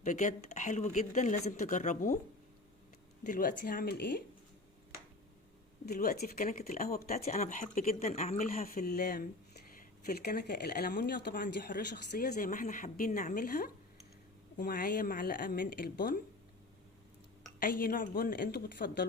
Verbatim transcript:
بجد حلو جدا، لازم تجربوه. دلوقتي هعمل ايه؟ دلوقتي في كنكه القهوه بتاعتي انا بحب جدا اعملها في في الكنكه الالمونيا، وطبعا دي حريه شخصيه زي ما احنا حابين نعملها. ومعايا معلقه من البن، اي نوع بن انتوا بتفضلوه.